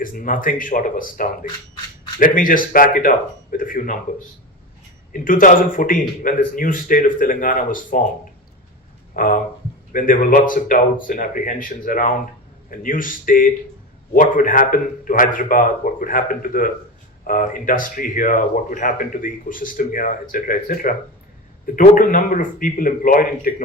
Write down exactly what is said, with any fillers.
is nothing short of astounding. Let me just back it up with a few numbers. In two thousand fourteen, when this new state of Telangana was formed, uh, when there were lots of doubts and apprehensions around a new state, what would happen to Hyderabad, what would happen to the uh, industry here, what would happen to the ecosystem here, et cetera, et cetera. The total number of people employed in technology